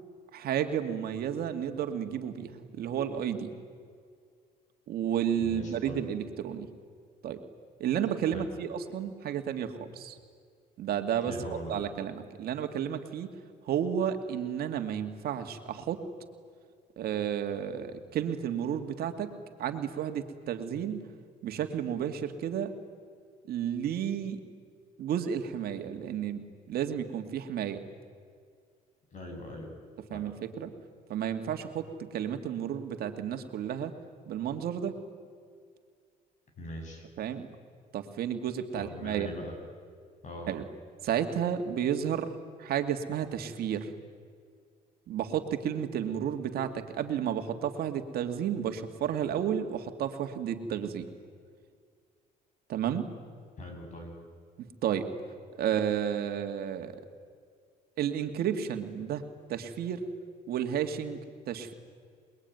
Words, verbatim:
حاجة مميزة نقدر نجيبه بيها اللي هو الاي دي والبريد الالكتروني. طيب اللي انا بكلمك فيه اصلا حاجة تانية خالص. ده ده بس برد على كلامك. اللي انا بكلمك فيه هو ان انا ما ينفعش احط آه كلمة المرور بتاعتك عندي في وحدة التخزين بشكل مباشر كده لجزء الحماية، لان لازم يكون في حماية. ايوه ايوه انت فاهم الفكرة؟ فما ينفعش احط كلمات المرور بتاعت الناس كلها بالمنظر ده. ماشي. فاهم؟ طب فين الجزء بتاع طب نعمل ايه الحماية؟ بقى؟ حلو. اه. ساعتها بيظهر حاجة اسمها تشفير. بحط كلمة المرور بتاعتك قبل ما بحطها في وحدة تخزين، بشفرها الأول وأحطها في وحدة تخزين. تمام؟ حلو طيب. طيب آه الانكريبشن ده تشفير، والهاشنج تشفير.